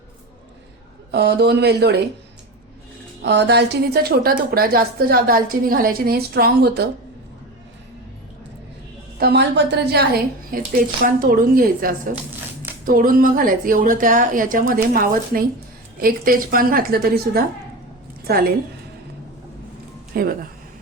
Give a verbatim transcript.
दोन वेलदोडे, दालचिनीचा छोटा तुकडा, जास्त दालचिनी घालायची नाही, स्ट्रॉंग होतं. तमालपत्र जे आहे हे तेजपान तोडून घ्यायचं, असं तोडून मग घालायचं. एवढं त्या याच्यामध्ये मावत नाही. एक तेजपान घातलं तरी सुद्धा चालेल. हे बघा.